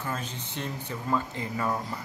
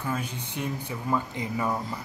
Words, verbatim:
quand je signe, c'est vraiment énorme.